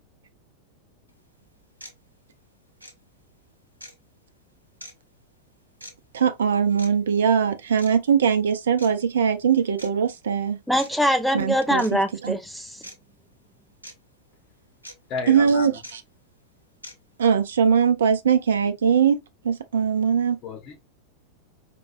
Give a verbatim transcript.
تا آرمان بیاد همتون گنگستر بازی کردین دیگه، درسته؟ من کردم من یادم رفته. آه شما هم بازی نکردین؟ بس آرمانم بازی